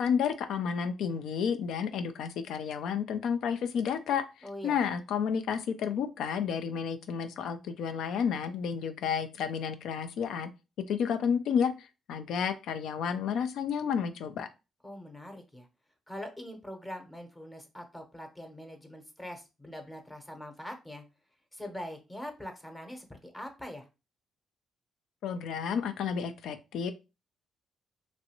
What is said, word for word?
Standar keamanan tinggi dan edukasi karyawan tentang privasi data. Oh ya, Nah, komunikasi terbuka dari manajemen soal tujuan layanan dan juga jaminan kerahasiaan itu juga penting ya, agar karyawan merasa nyaman mencoba. oh menarik ya. Kalau ingin program mindfulness atau pelatihan manajemen stres benar-benar terasa manfaatnya, sebaiknya pelaksanaannya seperti apa ya? Program akan lebih efektif